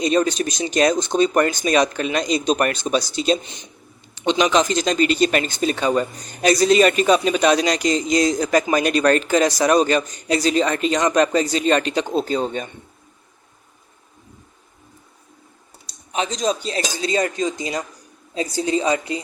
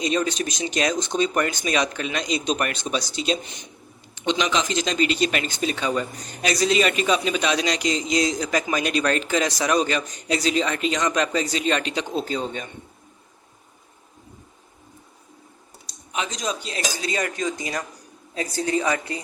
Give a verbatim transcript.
Area of distribution क्या है उसको भी पॉइंट्स में याद कर लेना, एक दो पॉइंट्स को बस, ठीक है, उतना काफ़ी जितना बी डी की अपेंडिक्स पे लिखा हुआ है। एक्सिलरी आर्टरी का आपने बता देना है कि ये पैक माइनर डिवाइड कर सारा हो गया, एक्सिलरी आर्टरी यहाँ पे आपका एक्सिलरी आर्टरी तक ओके हो गया। आगे जो आपकी एक्सिलरी आर्टरी होती है ना, एक्सिलरी आर्टरी